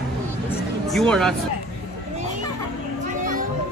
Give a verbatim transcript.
You are not.